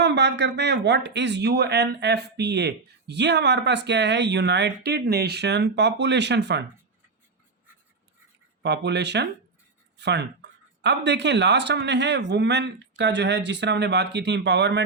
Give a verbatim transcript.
हम बात करते हैं what is you N F P A. ये हमारे पास क्या है, United nation population fund, population fund. अब देखें लास्ट हमने है वुमेन का जो है, जिस तरह हमने बात की थी एम्पावरमेंट